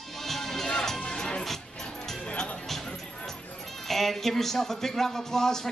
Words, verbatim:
And give yourself a big round of applause for